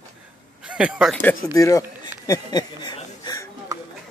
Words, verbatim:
Pakai setiro.